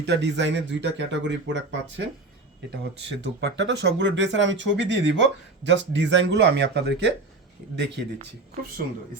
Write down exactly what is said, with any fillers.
দুইটা ডিজাইনের দুইটা ক্যাটাগরির প্রোডাক্ট পাচ্ছেন। এটা হচ্ছে দোপাট্টাটা, সবগুলো ড্রেসের আমি ছবি দিয়ে দিব, জাস্ট ডিজাইনগুলো আমি আপনাদেরকে দেখিয়ে দিচ্ছি। খুব সুন্দর